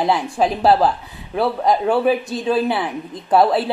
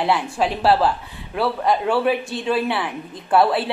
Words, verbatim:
Alan, Swalimbawa, Robert G. Roynan, ikaw ay